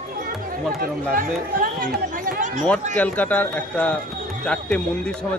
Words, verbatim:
তোমার কেমন লাগবে? নর্থ ক্যালকাটার একটা চারটে মন্দির সহ